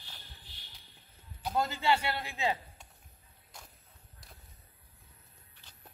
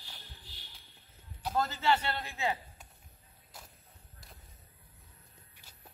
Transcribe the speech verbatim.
আবার ওদিক দিয়ে আসে, ওদিক দিয়ে